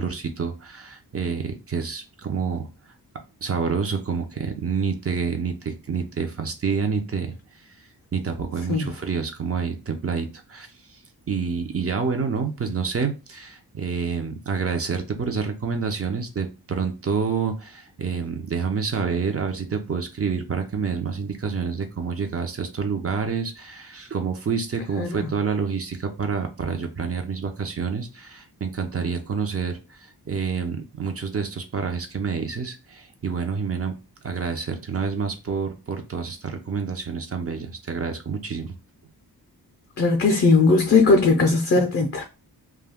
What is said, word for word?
olorcito eh, que es como sabroso, como que ni te, ni te, ni te fastidia, ni te, ni tampoco hay mucho Sí. frío, es como ahí templadito. Y, y ya, bueno, no, pues no sé, eh, agradecerte por esas recomendaciones. De pronto, eh, déjame saber, a ver si te puedo escribir para que me des más indicaciones de cómo llegaste a estos lugares, cómo fuiste, cómo fue Claro. toda la logística para, para yo planear mis vacaciones. Me encantaría conocer eh, muchos de estos parajes que me dices. Y bueno, Jimena, agradecerte una vez más por, por todas estas recomendaciones tan bellas. Te agradezco muchísimo. Claro que sí, un gusto y cualquier cosa estoy atenta.